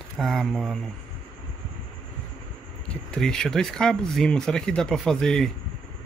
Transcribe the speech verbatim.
Ah, mano. Que triste. Dois cabozinhos. Será que dá pra fazer